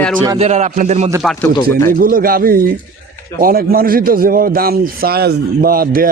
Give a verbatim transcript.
আর ওনাদের আর আপনাদের মধ্যে পার্থক্য কোথায়? এগুলো গাভী অনেক মানুষই তো যেভাবে দাম চায় বা দেয়